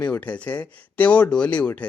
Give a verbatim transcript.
ઉઠે છે તેવો ડોલી ઉઠે